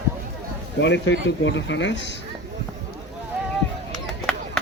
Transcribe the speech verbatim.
qualified to quarterfinals.